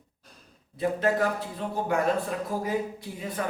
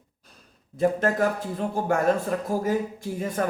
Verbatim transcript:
जब तक आप चीज़ों को बैलेंस रखोगे, चीज़ें सब